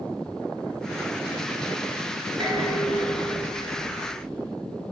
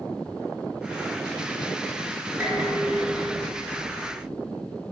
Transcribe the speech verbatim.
(no speech)